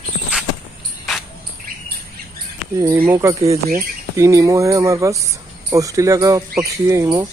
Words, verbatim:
ये ईमो का केज है, तीन ईमो है हमारे पास। ऑस्ट्रेलिया का पक्षी है ईमो।